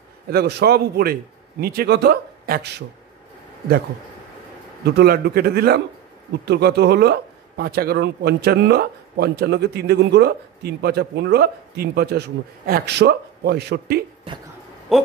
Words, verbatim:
দেখো সব উপরে, নিচে কত একশো। দেখো দুটো লাড্ডু কেটে দিলাম, উত্তর কত হলো পাঁচ এগারো পঞ্চান্ন, পঞ্চান্নকে তিন দিয়ে গুণ করো, তিন পাঁচা পনেরো, তিন পাঁচা শূন্য, একশো পঁয়ষট্টি টাকা।